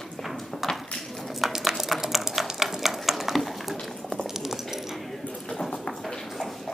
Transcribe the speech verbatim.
(no speech)